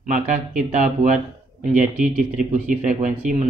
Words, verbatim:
maka kita buat menjadi distribusi frekuensi